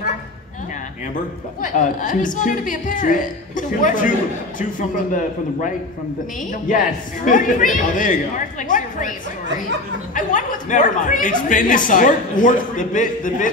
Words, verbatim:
Nah. Amber? What? Uh, I two, just wanted two, to be a parrot. Two, two, from, two from, from the from the right from the. Me? Yes. Wart cream. Oh, there you go. Mark likes Wart cream. I won with Never Wart mind. cream. It's been decided. Wart, Wart, the bit the bit.